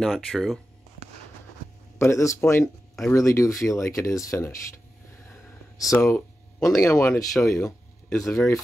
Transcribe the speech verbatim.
not true. But at this point, I really do feel like it is finished. So one thing I wanted to show you is the very